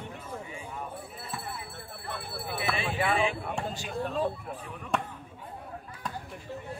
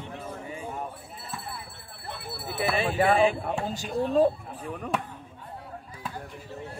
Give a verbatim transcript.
Magaog, aong si Uno. Si Uno.